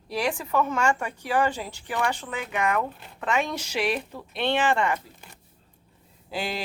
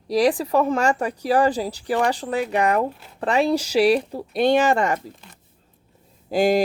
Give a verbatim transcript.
E esse formato aqui, ó, gente, que eu acho legal para enxerto em arábica. É...